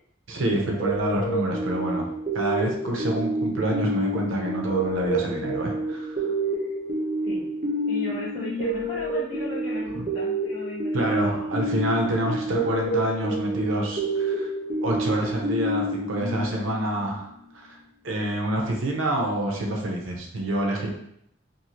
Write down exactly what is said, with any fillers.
Sí, fui por el lado de los números, pero bueno, cada vez cu- según cumplo años me doy cuenta que no todo en la vida es el dinero, ¿eh? Sí, sí, yo por eso dije, mejor hago al tiro lo que me gusta, si me voy a invertir en Claro, algo. al final tenemos que estar cuarenta años metidos ocho horas al día, cinco días a la semana en una oficina o siendo felices. Y yo elegí